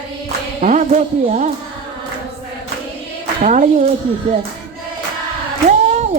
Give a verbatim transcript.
હા ગોપી હા કાળી ઓછી છે